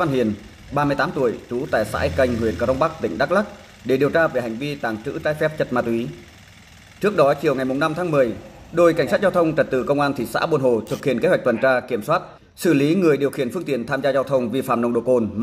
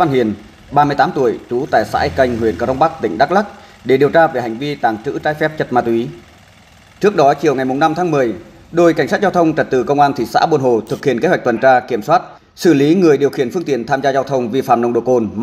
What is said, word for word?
Văn Hiền, ba mươi tám tuổi, trú tại xã Kênh, huyện Crong Bắc, tỉnh Đắk Lắk để điều tra về hành vi tàng trữ trái phép chất ma túy. Trước đó, chiều ngày năm tháng mười, đội cảnh sát giao thông trật tự công an thị xã Buôn Hồ thực hiện kế hoạch tuần tra kiểm soát, xử lý người điều khiển phương tiện tham gia giao thông vi phạm nồng độ cồn.